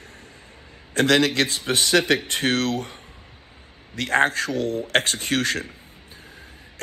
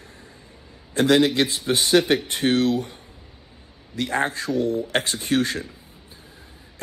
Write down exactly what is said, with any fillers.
And then it gets specific to the actual execution.